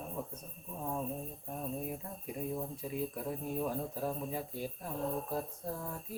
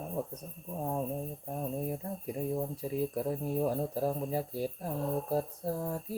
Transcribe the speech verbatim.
วัสสังโฆเนยตาเนยทักขิรโยอัญชลีกรณีโยอนุตรังบุญญาเกตังโลกัสสาธิ